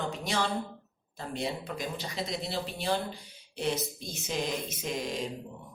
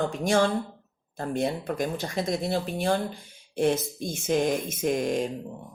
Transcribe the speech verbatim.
opinión también, porque hay mucha gente que tiene opinión eh, y, se, y se